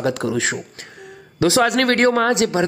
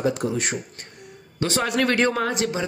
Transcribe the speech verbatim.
સ્વાગત કરું છું। દોસ્તો આજની વિડીયોમાં જે